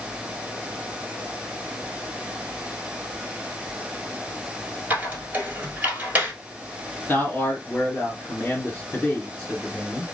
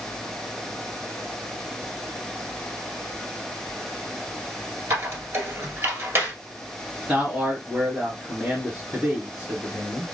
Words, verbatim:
Thou art where thou commandest to be, said the demon.